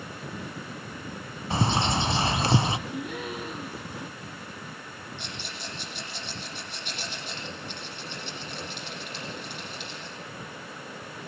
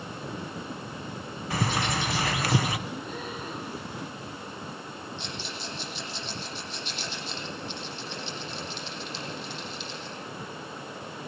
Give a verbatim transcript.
(no speech)